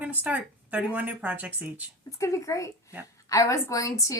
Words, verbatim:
We're going to start thirty-one new projects each. It's going to be great. Yep. I was going to